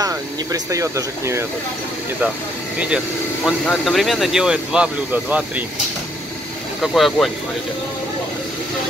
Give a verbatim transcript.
Не пристает даже к ней этот еда. Видите, он одновременно делает два блюда, два-три. Какой огонь, смотрите.